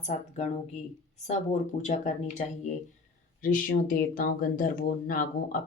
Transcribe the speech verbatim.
सात गणों की सब और पूजा करनी चाहिए। ऋषियों, देवताओं, गंधर्वों, नागों,